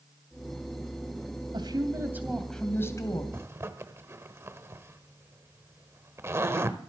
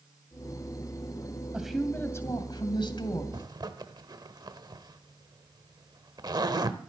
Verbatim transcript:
A few minutes' walk from this door.